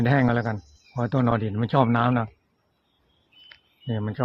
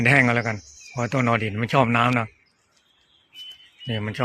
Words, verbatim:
แห้งก็แล้วกันเพราะต้นออดินมันชอบน้ำนะนี่มันชอบ